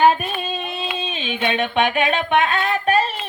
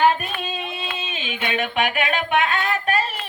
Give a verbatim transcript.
అది గడప గడప